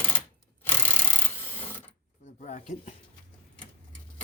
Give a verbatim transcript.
for the bracket.